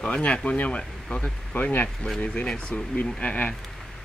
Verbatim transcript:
Có nhạc luôn nha bạn, có các có nhạc bởi vì dưới này sử dụng pin a a.